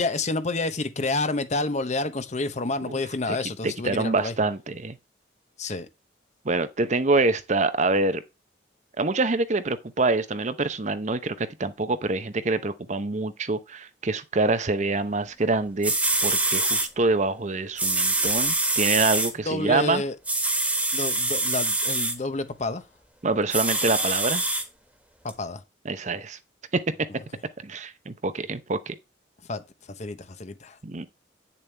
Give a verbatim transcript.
es que no podía decir crear, metal, moldear, construir, formar, no podía decir nada de eso. Te, te quitaron bastante, ¿eh? Sí. Bueno, te tengo esta, a ver, a mucha gente que le preocupa esto, a mí en lo personal no, y creo que a ti tampoco, pero hay gente que le preocupa mucho que su cara se vea más grande porque justo debajo de su mentón tienen algo que doble, se llama... Do, do, la, el doble papada. Bueno, pero solamente la palabra. Papada. Esa es. Enfoque, enfoque. Facilita, facilita. Mm.